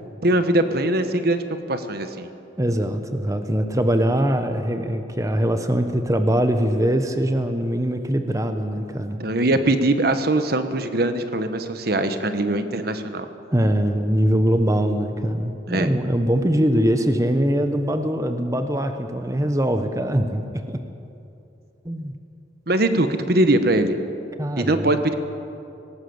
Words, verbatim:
Tem uma vida plena sem grandes preocupações, assim. Exato, exato. Né? Trabalhar, que a relação entre trabalho e viver seja no mínimo equilibrada, né, cara? Então eu ia pedir a solução para os grandes problemas sociais a nível internacional. É, nível global, né, cara? É. É, um, é um bom pedido. E esse gênio é do, Badu, é do Baduak, então ele resolve, cara. Mas e tu, o que tu pediria para ele? Cara, e não pode pedir